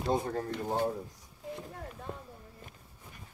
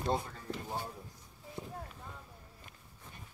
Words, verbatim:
Those are going to be the loudest.